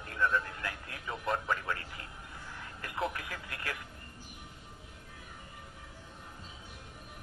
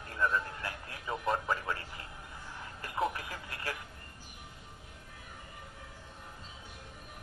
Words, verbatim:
तीन other design थी जो बहुत बड़ी बड़ी थी। इसको किसी तरीके से